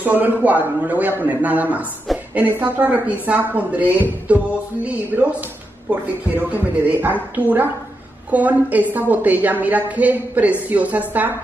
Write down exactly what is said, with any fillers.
solo el cuadro, no le voy a poner nada más. En esta otra repisa pondré dos libros porque quiero que me le dé altura con esta botella. Mira qué preciosa está.